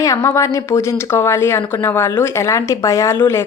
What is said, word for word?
అమ్మవారిని పూజించుకోవాలి అనుకున్న వాళ్ళు ఎలాంటి భయాలు లేకుండా